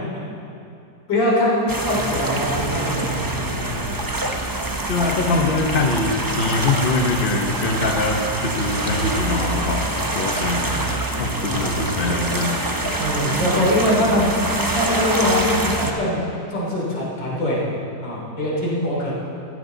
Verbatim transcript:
不要看哦，对啊，这他们就是看你，你会不会觉得跟大家就是在一起很好，或是不知道是谁的人？嗯，因为他们他们就是重视团团队啊，一个 teamwork。